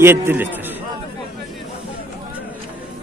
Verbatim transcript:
yeddi litr.